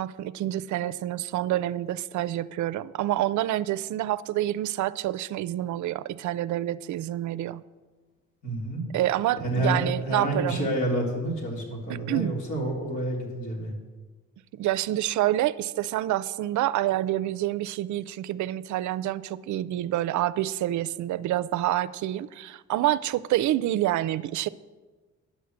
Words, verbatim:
lisansın ikinci senesinin son döneminde staj yapıyorum ama ondan öncesinde haftada yirmi saat çalışma iznim oluyor. İtalya devleti izin veriyor. Hı hı. Eee, ama Yani her, yani ne herhangi bir şey yaparım? ayarladın mı çalışmak adına, yoksa o, oraya gidince mi? Ya şimdi şöyle, istesem de aslında ayarlayabileceğim bir şey değil. Çünkü benim İtalyancam çok iyi değil. Böyle A bir seviyesinde biraz daha A ikiyim. Ama çok da iyi değil yani. Bir işe